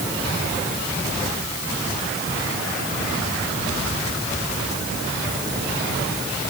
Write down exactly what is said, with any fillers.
(no speech)